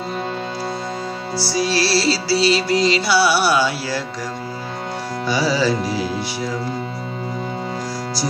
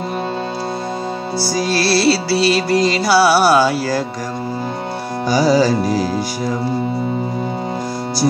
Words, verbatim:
सिद्धि विनायकम् अनिशम्